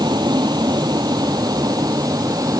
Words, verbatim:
(no speech)